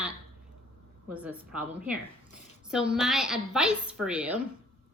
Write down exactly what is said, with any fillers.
that was this problem here. So my advice for you